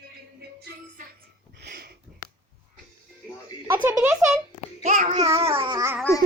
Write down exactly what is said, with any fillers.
Açabilirsin.